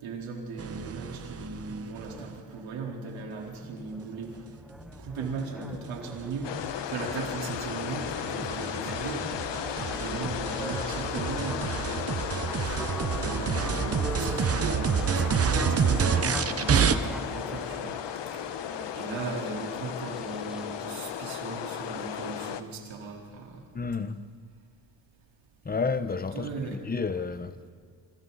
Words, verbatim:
Il y a l'exemple des, des matchs qui, bon là c'était un peu plus voyant, mais t'avais un arbitre qui voulait couper le match à la quatre-vingtième minute, à la quatre-vingt-septième minute. Et là, il y a beaucoup de suspicion sur la décoration, et cetera. Enfin, mmh. Ouais, bah j'entends ce que tu dis. Euh...